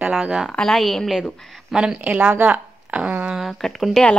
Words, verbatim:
అలాగా అలా ఏం లేదు, మనం ఎలాగా కట్టుకుంటే అలా